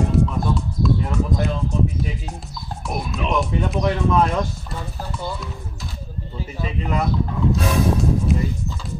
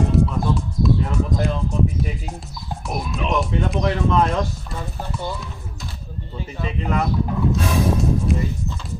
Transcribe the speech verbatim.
Masok. Meron po tayong konting checking. Oh no! So, pila po kayo ng maayos? Bakit lang po? Konting checking lang. Okay.